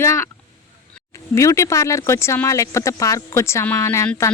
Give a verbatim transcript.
beauty పార్లర్కి వచ్చామా లేకపోతే పార్క్కి వచ్చామా అని అంత